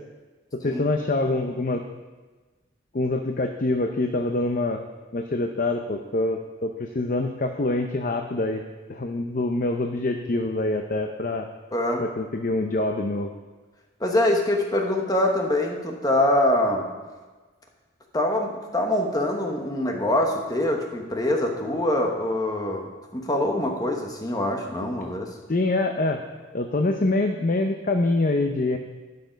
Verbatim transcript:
Não sei se eu não achar algum, alguma, alguns aplicativos aqui, tava dando uma, uma xeretada, pô. Tô, tô precisando ficar fluente rápido aí. É um dos meus objetivos aí, até pra, pra É. conseguir um job novo. Mas é isso que eu ia te perguntar também. Tu tá, tu tava, tu tá montando um um negócio teu, tipo empresa tua? ah, Tu me falou alguma coisa assim, eu acho, não, uma vez. Sim, é, é. Eu tô nesse meio, meio de caminho aí de